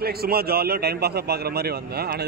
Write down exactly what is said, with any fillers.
சும்மா ஜாலியாக டைம் பாஸாக பார்க்குற மாதிரி வந்தேன். ஆனால்